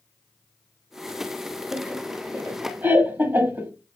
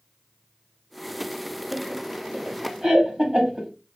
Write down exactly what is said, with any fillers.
(no speech)